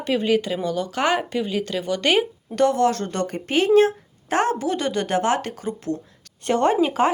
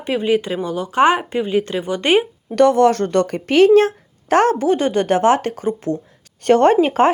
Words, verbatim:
пів-літри молока, пів-літри води, довожу до кипіння та буду додавати крупу. Сьогодні каша